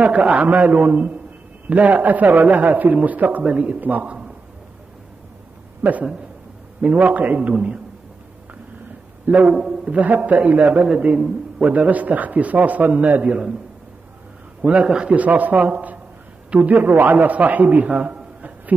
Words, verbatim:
هناك أعمال لا أثر لها في المستقبل إطلاقا. مثلا من واقع الدنيا، لو ذهبت إلى بلد ودرست اختصاصا نادرا، هناك اختصاصات تدر على صاحبها